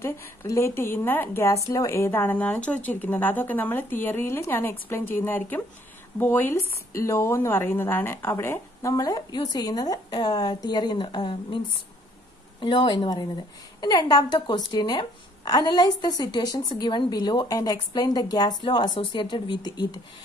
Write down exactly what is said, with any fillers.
Relate ചെയ്യുന്ന gas law ഏതാണെന്നാണ് ചോദിച്ചിരിക്കുന്നത്. അതൊക്കെ നമ്മൾ തിയറിയിൽ ഞാൻ എക്സ്പ്ലെയിൻ ചെയ്യുന്നതായിരിക്കും. ബോയിൽസ് ലോ എന്ന് പറയുന്നതാണ് അവിടെ നമ്മൾ യൂസ് ചെയ്യുന്നത്, തിയറി മീൻസ് ലോ എന്ന് പറയുന്നത്. രണ്ടാമത്തെ question analyse the situations given below and explain the gas law associated with it.